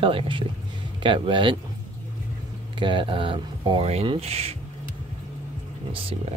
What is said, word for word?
spelling actually. Got red, got um, orange. Let me see what